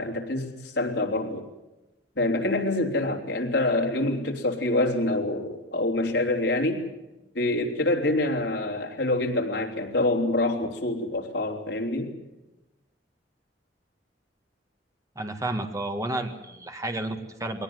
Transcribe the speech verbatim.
انت بتنزل تستمتع برضه، فاهم؟ اكنك نازل تلعب يعني. انت اليوم اللي بتكسر فيه وزن او او ما شابه يعني، ب- بتبقى الدنيا حلوه جدا معاك يعني، بتبقى مروح مبسوط وفرحان، فاهمني؟ انا فاهمك اه. وانا الحاجه اللي انا كنت فعلا